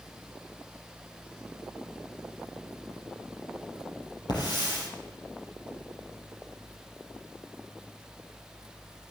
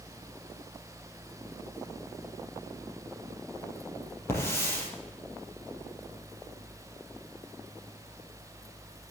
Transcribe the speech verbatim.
(no speech)